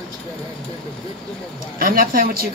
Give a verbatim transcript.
I'm not playing with you.